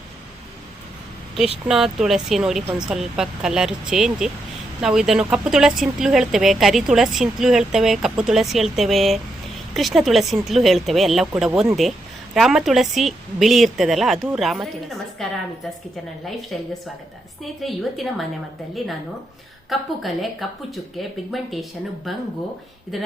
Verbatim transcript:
ಕೃಷ್ಣ ತುಳಸಿ ನೋಡಿ ಒಂದು ಸ್ವಲ್ಪ ಕಲರ್ ಚೇಂಜ್. ನಾವು ಇದನ್ನು ಕಪ್ಪು ತುಳಸಿ ಅಂತಲೂ ಹೇಳ್ತೇವೆ, ಕರಿ ತುಳಸಿ ಅಂತಲೂ ಹೇಳ್ತೇವೆ, ಕಪ್ಪು ತುಳಸಿ ಹೇಳ್ತೇವೆ, ಕೃಷ್ಣ ತುಳಸಿ ಅಂತಲೂ ಹೇಳ್ತೇವೆ, ಎಲ್ಲವೂ ಕೂಡ ಒಂದೇ. ರಾಮ ತುಳಸಿ ಬಿಳಿ ಇರ್ತದಲ್ಲ, ಅದು ರಾಮ ತುಳಸಿ. ನಮಸ್ಕಾರ, ಮಿತಾಸ್ ಕಿಚನ್ ಅಂಡ್ ಲೈಫ್ ಸ್ಟೈಲ್ಗೆ ಸ್ವಾಗತ. ಸ್ನೇಹಿತರೆ, ಇವತ್ತಿನ ಮನೆ ಮದ್ದಲ್ಲಿ ನಾನು ಕಪ್ಪು ಕಲೆ, ಕಪ್ಪು ಚುಕ್ಕೆ, ಪಿಗ್ಮೆಂಟೇಷನ್, ಬಂಗು ಇದನ್ನ